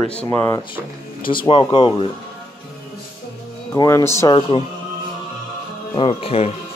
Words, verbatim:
Samaj, just walk over it. Go in a circle. Okay.